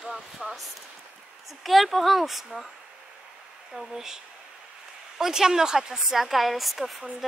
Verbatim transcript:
war fast. So gelb orange noch, glaube ich. Und ich habe noch etwas sehr Geiles gefunden.